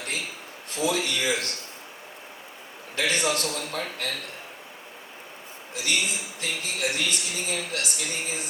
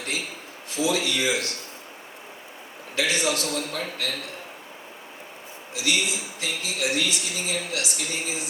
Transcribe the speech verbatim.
take four years. That is also one part. And rethinking, reskilling and skilling is